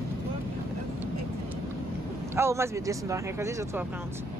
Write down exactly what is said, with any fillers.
Oh, it must be this one down here because these are twelve pounds.